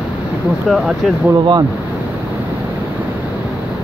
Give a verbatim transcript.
cum stă acest bolovan.